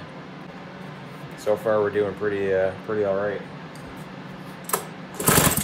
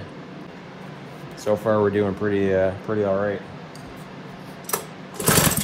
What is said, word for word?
So far we're doing pretty, uh, pretty all right.